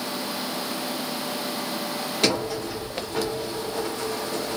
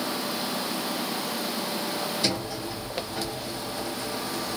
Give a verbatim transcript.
(no speech)